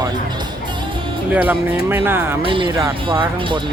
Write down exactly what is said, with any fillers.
เรือลำนี้ไม่น่าไม่มีดาดฟ้าข้างบน